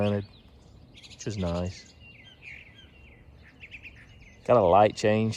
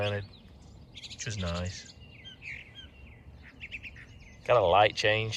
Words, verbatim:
which was nice. Got a light change